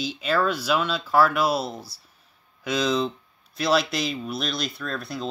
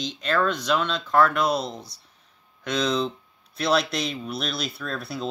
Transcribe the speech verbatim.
the Arizona Cardinals, who feel like they literally threw everything away.